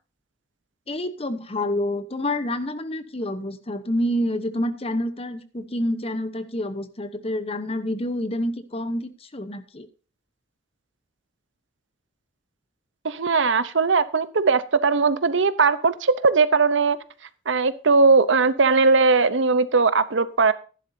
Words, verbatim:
এই তো ভালো। তোমার রান্না বান্নার কি অবস্থা? তুমি ওই যে তোমার চ্যানেলটার, কুকিং চ্যানেলটার কি অবস্থা? ওটাতে রান্নার ভিডিও ইদানিং কি কম দিচ্ছ নাকি? হ্যাঁ, আসলে এখন একটু ব্যস্ততার মধ্য দিয়ে পার করছি, তো যে কারণে আহ, একটু চ্যানেলে নিয়মিত আপলোড করা